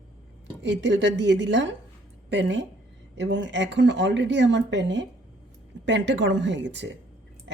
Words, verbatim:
এই তেলটা দিয়ে দিলাম প্যানে এবং এখন অলরেডি আমার প্যানে প্যানটা গরম হয়ে গেছে।